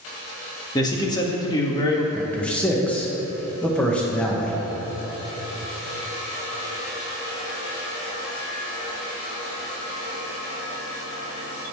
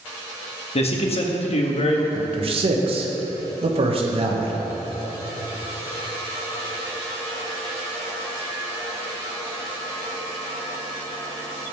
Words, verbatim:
This he consented to do very After six, the first died.